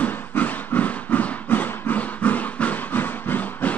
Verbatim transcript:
(no speech)